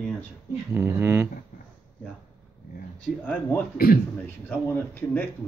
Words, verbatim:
the answer. Mm-hmm. Yeah. Yeah. See, I want the information because I want to connect with